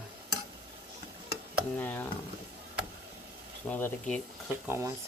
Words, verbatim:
Now, just gonna let it get cooked on one side.